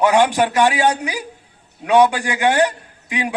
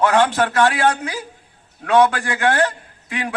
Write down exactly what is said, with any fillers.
और हम सरकारी आदमी नौ बजे गए, तीन